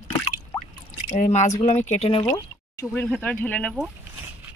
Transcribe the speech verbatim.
এই মাছগুলো আমি কেটে নেব, চুবড়ির ভেতরে ঢেলে নেব।